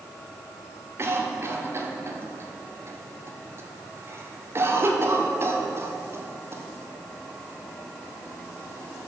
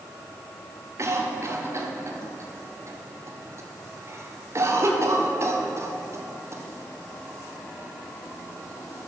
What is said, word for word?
(no speech)